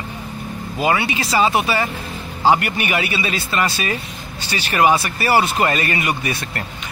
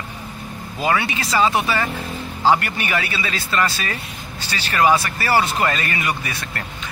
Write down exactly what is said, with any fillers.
Warranty के साथ होता है। आप भी अपनी गाड़ी के अंदर इस तरह से स्टिच करवा सकते हैं और उसको एलिगेंट लुक दे सकते हैं।